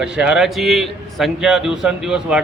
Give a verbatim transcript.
शहराची संख्या दिवसेंदिवस वाढ